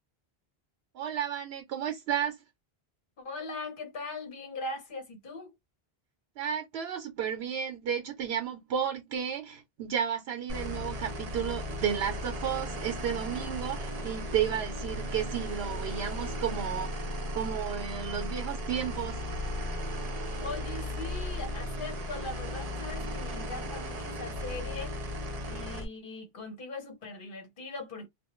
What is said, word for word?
Hola, Vane, ¿cómo estás? Hola, ¿qué tal? Bien, gracias. ¿Y tú? Ah, todo súper bien. De hecho, te llamo porque ya va a salir el nuevo capítulo de Last of Us este domingo y te iba a decir que si lo veíamos como, como en los viejos tiempos. Oye, sí, acepto. La verdad, sabes que me encanta mucho esta serie y contigo es súper divertido porque